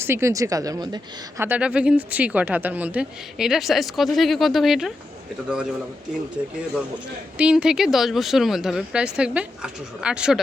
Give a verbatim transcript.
সিকোয়েন্সি কাজের মধ্যে, হাতাটা পে কিন্তু থ্রি কট হাতার মধ্যে। এটার সাইজ কত থেকে কত ভাই? এটা এটা দেওয়া যাবে তিন থেকে দশ বছর তিন থেকে দশ বছরের মধ্যে হবে। প্রাইস থাকবে আটশো টাকা।